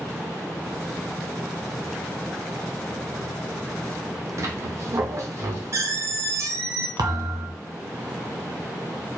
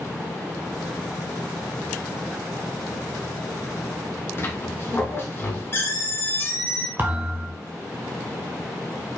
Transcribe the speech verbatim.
(no speech)